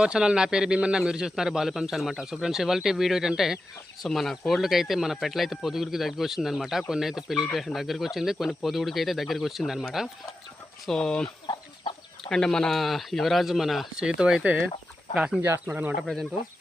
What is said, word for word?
Channel నా పేరు భీమన్న, మీరు చూస్తున్నారు బాలు పంప్స్ అనమాట. సో ఫ్రెండ్స్, ఇవాళ వీడియో ఏంటంటే సో మన కోళ్ళకి అయితే మన పెట్ల అయితే పొదుగుడికి దగ్గరికి వచ్చిందనమాట. కొన్ని అయితే పిల్లల పేషెంట్ దగ్గరికి వచ్చింది, కొన్ని పొదుగుడికి అయితే దగ్గరికి వచ్చిందనమాట. సో అండ్ మన యువరాజు మన చేతు అయితే క్రాసింగ్ చేస్తున్నాడు అనమాట ప్రజెంట్.